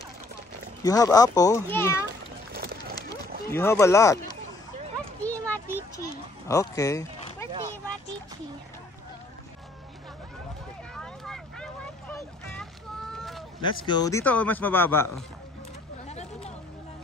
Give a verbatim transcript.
You have apple? Yeah. You, you have a lot. Okay. Let's go. Dito, mas mababa.